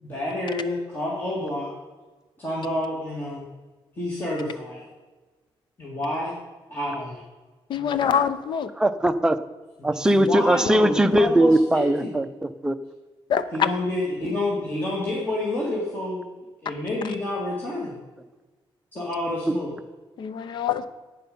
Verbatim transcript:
bad area called O Block. Talking about, you know, he's certified. And why? I don't know. He wanted all the smoke. I see what you I see what you did there, Fire. He gonna get he gonna he gonna get what he looking for and maybe not return to all the smoke. He wanted all the